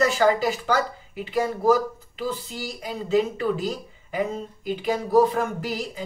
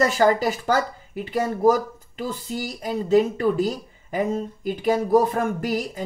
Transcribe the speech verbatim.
the shortest path, it can go to C and then to D, and it can go from B and